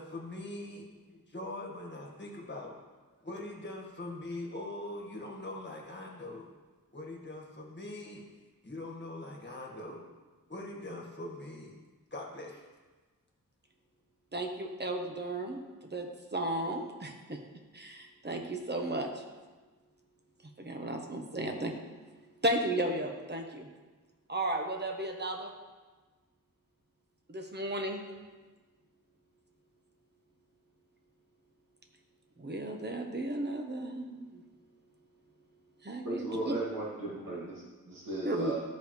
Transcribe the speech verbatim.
For me, joy, when I think about what he done for me, oh, you don't know like I know. What he done for me, you don't know like I know. What he done for me. God bless you. Thank you, Elder Durham, for that song. Thank you so much. I forgot what I was going to say. I think. Thank you, Yo-Yo. Thank you. All right, will there be another this morning? Will there be another? Praise the Lord, everyone. This, this is, uh,